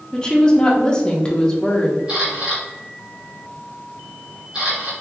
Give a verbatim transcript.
But she was not listening to his words.